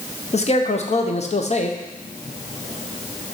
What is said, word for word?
The Scarecrow's clothing is still safe.